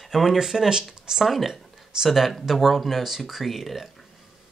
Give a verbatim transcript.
And when you're finished, sign it so that the world knows who created it.